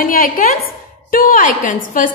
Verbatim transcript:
many icons? Two icons. First